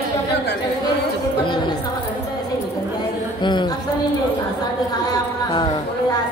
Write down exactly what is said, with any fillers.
हम्म हाँ